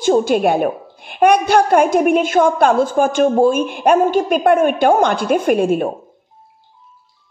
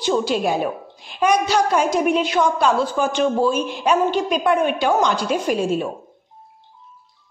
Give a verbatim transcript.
চটে গেল। এক ধাক্কায় টেবিলের সব কাগজপত্র, বই, এমনকি পেপার ওয়েটটাও মাটিতে ফেলে দিল।